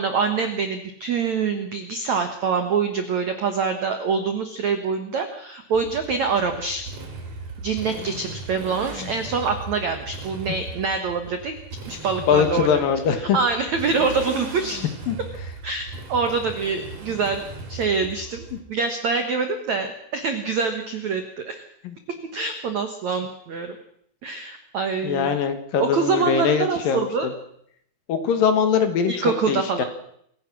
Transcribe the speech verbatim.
Annem beni bütün bir bir saat falan boyunca böyle pazarda olduğumuz süre boyunda boyunca beni aramış. Cinnet geçirmiş, beni bulamamış. En son aklına gelmiş. Bu ne, nerede olabilir diye gitmiş balıklarla orada. Balıkçıdan orada. Aynen, beni orada bulmuş. Orada da bir güzel şey yemiştim. Gerçi dayak yemedim de güzel bir küfür etti. Onu asla unutmuyorum. Ay. Yani okul kadının yüreğine zamanlarında geçiyormuş. nasıldı? Okul zamanları benim çok İlkokulda değişken. falan.